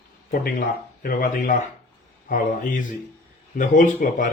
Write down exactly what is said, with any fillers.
போட்டிங்களா? இப்போ பார்த்தீங்களா? அவ்வளோதான், ஈஸி. இந்த ஹோல்ஸ்குள்ளே பாருங்கள்.